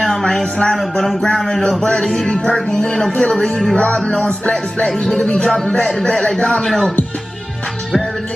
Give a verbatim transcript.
I ain't sliming, but I'm grinding. Little buddy, he be perking. He ain't no killer, but he be robbing. No one splat to splat. These niggas be dropping back to back like domino.